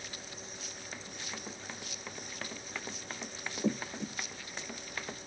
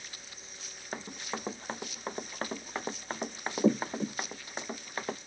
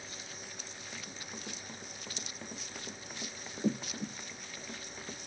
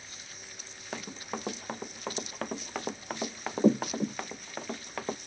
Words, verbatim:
(no speech)